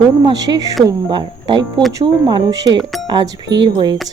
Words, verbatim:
শ্রাবণ মাসের সোমবার, তাই প্রচুর মানুষের আজ ভিড় হয়েছে।